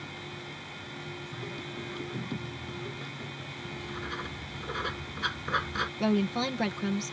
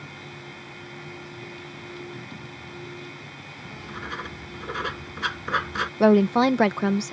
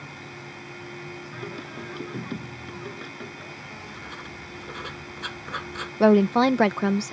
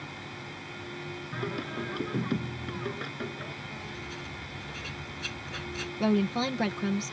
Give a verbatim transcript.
Rolling fine breadcrumbs